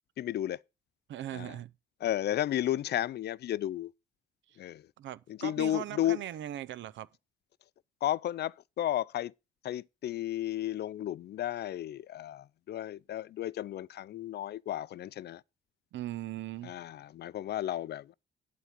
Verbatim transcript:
พี่ไม่ดูเลยเออแต่ถ้ามีลุ้นแชมป์อย่างเงี้ยพี่จะดูเออครับจริงๆดูดูคะแนนยังไงกันเหรอครับกอล์ฟเขานับก็ใครใครตีลงหลุมได้อ่าด้วยด้วยจำนวนครั้งน้อยกว่าคนนั้นชนะอืมอ่าหมายความว่าเราแบบ